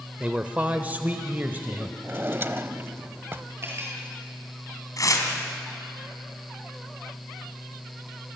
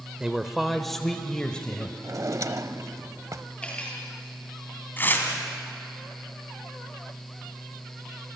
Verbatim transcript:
They were five sweet years to him.